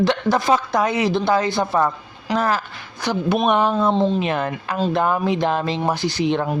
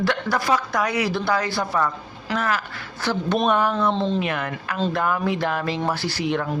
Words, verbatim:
the, the fact tayo, doon tayo sa fact na sa bungangamong yan, ang dami-daming masisirang